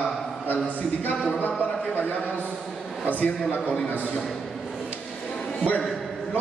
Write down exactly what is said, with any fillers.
al sindicato, ¿verdad? Para que vayamos haciendo la coordinación. Bueno.